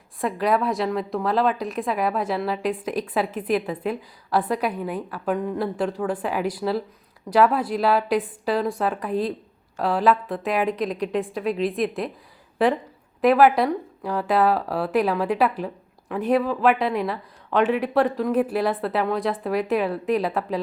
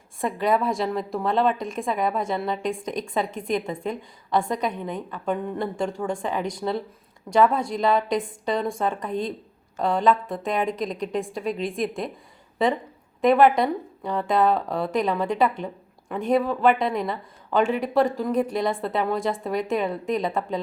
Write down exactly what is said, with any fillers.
सगळ्या भाज्यांमध्ये तुम्हाला वाटेल की सगळ्या भाज्यांना टेस्ट एकसारखीच येत असेल, असं काही नाही. आपण नंतर थोडंसं ॲडिशनल ज्या भाजीला टेस्टनुसार काही लागतं ते ॲड केलं की टेस्ट वेगळीच येते. तर ते वाटण त्या तेलामध्ये टाकलं आणि हे वाटण आहे ना ऑलरेडी परतून घेतलेलं असतं, त्यामुळे जास्त वेळ तेल तेलात आपल्याला